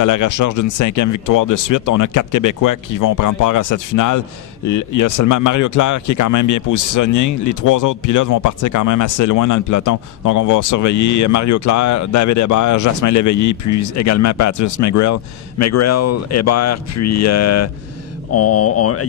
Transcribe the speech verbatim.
À la recherche d'une cinquième victoire de suite. On a quatre Québécois qui vont prendre part à cette finale. Il y a seulement Mario Claire qui est quand même bien positionné. Les trois autres pilotes vont partir quand même assez loin dans le peloton. Donc on va surveiller Mario Claire, David Hébert, Jasmin Léveillé, puis également Patrice McGrail. McGrail, Hébert, puis euh, on... on